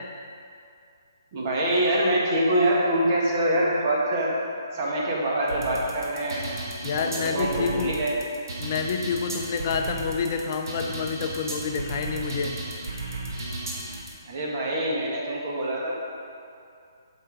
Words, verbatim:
भाई यार मैं ठीक हूँ यार, तुम कैसे हो यार? बहुत समय के बाद बात कर रहे हैं। यार मैं भी बहुत ठीक भूल हूँ। गए। मैं भी ठीक हूँ। तुमने कहा था मूवी दिखाऊंगा, तुम अभी तक कोई मूवी दिखाई नहीं मुझे। अरे भाई मैंने तुमको बोला था।